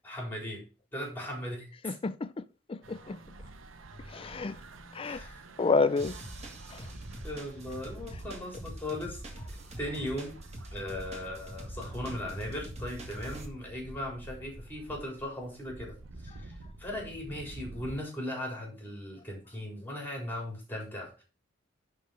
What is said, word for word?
محمدين، ثلاث محمدين. وبعدين يلا خلصنا خالص. تاني يوم آه صحونا من العنابر، طيب تمام اجمع مش عارف ايه، ففي فترة راحة بسيطة كده. فانا ايه ماشي والناس كلها قاعدة عند الكانتين وانا قاعد معاهم مستمتع.